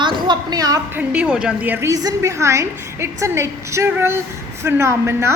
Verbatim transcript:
ਉਹ ਆਪਣੇ ਆਪ ਠੰਡੀ ਹੋ ਜਾਂਦੀ ਹੈ। Reason behind it's a natural ਫਿਨੋਮੀਨਾ